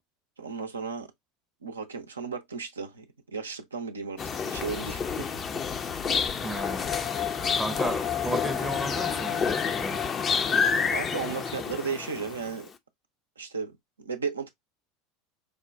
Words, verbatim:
Ondan sonra bu hakem sonra bıraktım işte. Yaşlılıktan mı diyeyim artık. Hmm. Kanka bu hakem falan olabilir misin? Ondan fiyatları değişiyor canım yani. İşte bebek mod